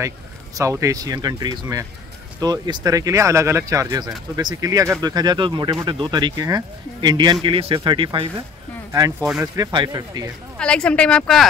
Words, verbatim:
Like south Asian countries में, तो इस तरह के लिए अलग अलग चार्जेस हैं। तो बेसिकली अगर देखा जाए तो मोटे मोटे दो तरीके हैं, इंडियन के लिए सिर्फ थर्टी फाइव है एंड फॉरेनर्स के लिए फाइव फिफ्टी है। लाइक सम टाइम आपका